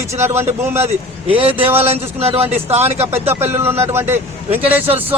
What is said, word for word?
ఇచ్చినటువంటి భూమి అది. ఏ దేవాలయం చూసుకున్నటువంటి స్థానిక పెద్దపల్లిలో ఉన్నటువంటి వెంకటేశ్వర స్వామి